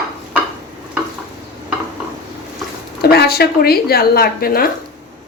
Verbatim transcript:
তবে আশা করি জাল লাগবে না।